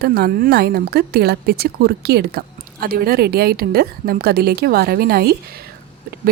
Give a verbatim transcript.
ചേർത്ത് നന്നായി നമുക്ക് തിളപ്പിച്ച് കുറുക്കിയെടുക്കാം. അതിവിടെ റെഡി ആയിട്ടുണ്ട്. നമുക്കതിലേക്ക് വറവിനായി